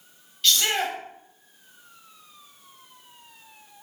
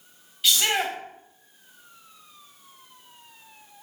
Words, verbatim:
Shit!